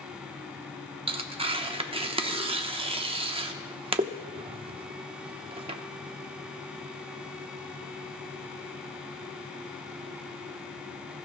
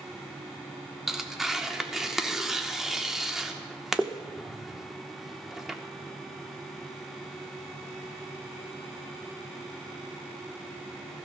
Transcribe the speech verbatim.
(no speech)